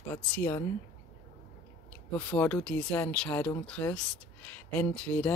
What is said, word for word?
spazieren, bevor du diese Entscheidung triffst, entweder